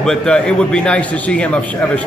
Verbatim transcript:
But uh, it would be nice to see him have a